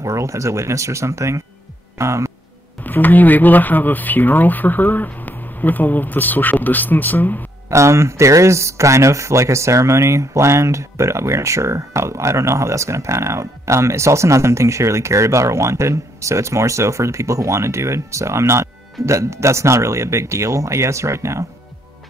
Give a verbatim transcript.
world as a witness or something. Um, Were you able to have a funeral for her with all of the social distancing? Um, there is kind of like a ceremony planned, but we're not sure how, I don't know how that's going to pan out. Um, it's also not something she really cared about or wanted, so it's more so for the people who want to do it, so I'm not, that, that's not really a big deal, I guess, right now.